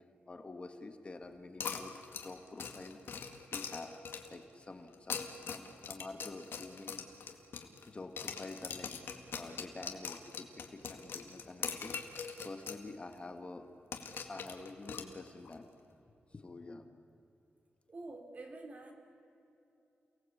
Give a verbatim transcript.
or overseas, there are many more job profiles we have. Like some some some, some are the booming job profiles are like uh, data analytics, ethics and business analytics. Personally, I have a I have a huge interest in that. So yeah. Oh, even I